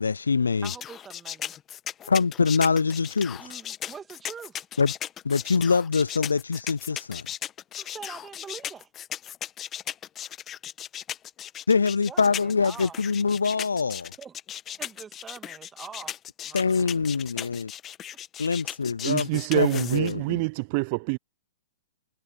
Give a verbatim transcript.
that she may come to the knowledge of the truth. What's the truth? That, that you loved her so that you sent your son. You said I didn't believe that. Dear Heavenly Father, we ask that you remove all discernment is off. Pain and glimpses. You said we, we need to pray for people.